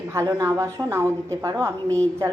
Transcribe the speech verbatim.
ভালো না বাসো নাও দিতে পারো। আমি মেয়ের জাল